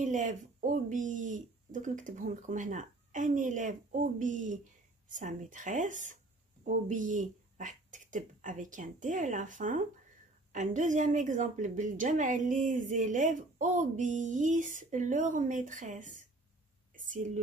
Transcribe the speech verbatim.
élève obéit. Donc نكتبهم لكم هنا un élève obéit sa maîtresse. obéit راح تكتب avec un t à la fin. Un deuxième exemple بالجمع les élèves obéissent leur maîtresse. C'est le